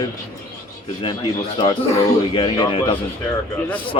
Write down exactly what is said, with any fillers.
Because then people start slowly getting it and it doesn't